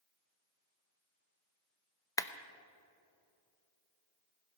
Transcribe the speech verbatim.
(no speech)